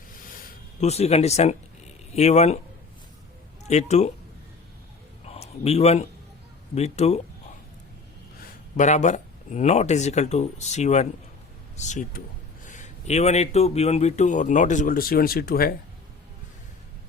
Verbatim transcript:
दूसरी condition A one A to be one B to बराबर not is equal to C one C to. A one A to be one B to और not is equal to C one C to है